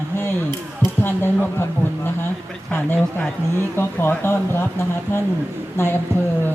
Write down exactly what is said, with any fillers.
ให้ทุกท่านได้ร่วมทำบุญนะคะในโอกาสนี้ก็ขอต้อนรับนะคะท่านนายอำเภอ